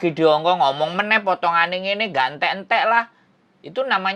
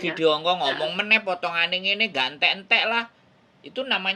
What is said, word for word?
Gideongo ngomong meneh potongane ngene gak entek-entek lah. Itu namanya